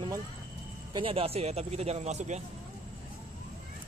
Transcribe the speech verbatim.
Teman, kayaknya ada A C ya, tapi kita jangan masuk ya.